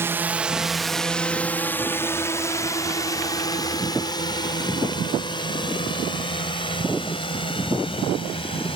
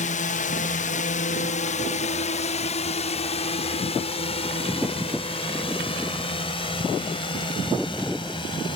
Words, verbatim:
(no speech)